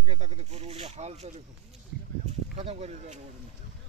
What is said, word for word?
तक देखो रोड का हाल तो देखो खत्म कर दिया रोड में।